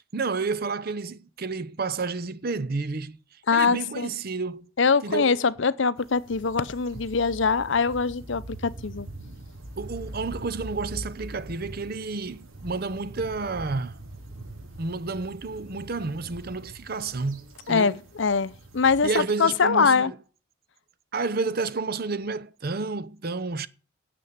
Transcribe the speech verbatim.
Não, eu ia falar aquele, aquele Passagens Imperdíveis. Ele é Ah, bem sim. conhecido, Eu entendeu? conheço, eu tenho um aplicativo, eu gosto muito de viajar, aí eu gosto de ter o aplicativo. O- o- a única coisa que eu não gosto desse aplicativo é que ele manda muita, manda muito, muito anúncio, muita notificação, É, entendeu? é. Mas é E só às tu vezes as cancelar. promoções, às vezes até as promoções dele não é tão, tão